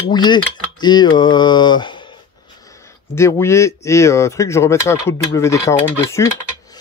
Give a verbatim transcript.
rouillé et euh, dérouillé et euh, truc. Je remettrai un coup de W D quarante dessus.